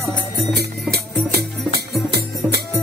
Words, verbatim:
(no speech)